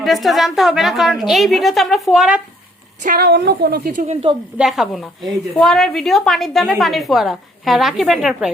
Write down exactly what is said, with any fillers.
অ্যাড্রেসটা জানতে হবে না, কারণ এই ভিডিওতে আমরা ফোয়ারা ছাড়া অন্য কোনো কিছু কিন্তু দেখাবো না। ফোয়ারার ভিডিও, পানির দামে পানির ফোয়ারা। হ্যাঁ, রাকিব এন্টারপ্রাইজ।